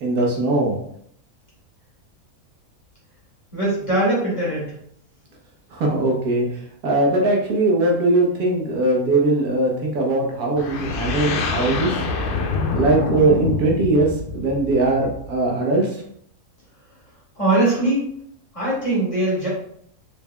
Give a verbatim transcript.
in the snow. With dial-up internet. Okay, uh, but actually, what do you think uh, they will uh, think about how we adults houses? Like uh, in twenty years when they are uh, adults? Honestly, I think they'll ju-